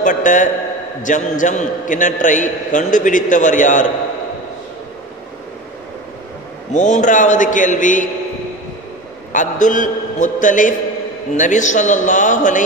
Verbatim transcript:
பட்ட ஜம்ஜம் கிணற்றை கண்டுபிடித்தவர் யார்? மூன்றாவது கேள்வி, அப்துல் முத்தலிப் நபி ஸல்லல்லாஹு அலைஹி